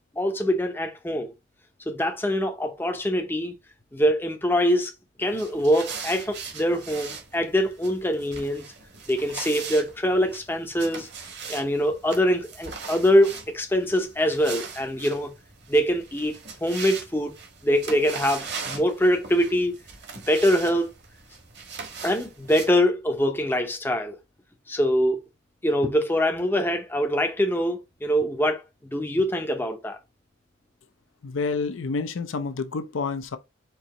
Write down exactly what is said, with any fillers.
also be done at home. So that's an you know opportunity where employees can work at their home at their own convenience. They can save their travel expenses and you know other and other expenses as well. And you know they can eat homemade food. They, they can have more productivity, better health, and better working lifestyle. So you know before I move ahead, I would like to know, you know what do you think about that? Well, you mentioned some of the good points